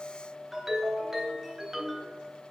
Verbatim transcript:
(no speech)